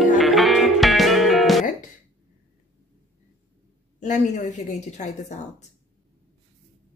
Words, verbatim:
bread. Let me know if you're going to try this out.